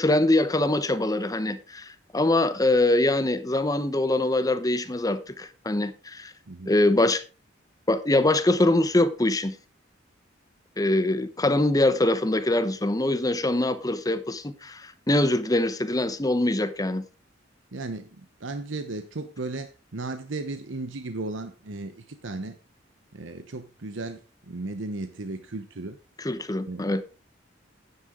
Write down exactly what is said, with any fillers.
trendi yakalama çabaları hani. Ama e, yani zamanında olan olaylar değişmez artık. Hani e, baş ba, ya başka sorumlusu yok bu işin. E, karanın diğer tarafındakiler de sorumlu. O yüzden şu an ne yapılırsa yapılsın, ne özür dilenirse dilensin olmayacak yani. Yani bence de çok böyle nadide bir inci gibi olan e, iki tane e, çok güzel medeniyeti ve kültürü. Kültürü, evet.